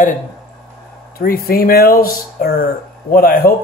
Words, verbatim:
Added three females, or what I hope